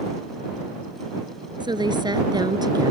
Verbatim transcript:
So they sat down together.